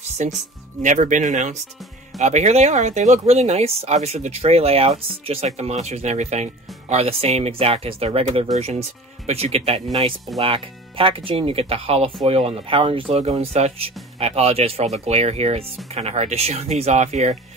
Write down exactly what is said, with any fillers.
since never been announced. Uh, but here they are. They look really nice. Obviously, the tray layouts, just like the monsters and everything, are the same exact as their regular versions, but you get that nice black packaging. You get the holofoil on the Power Rangers logo and such. I apologize for all the glare here. It's kind of hard to show these off here.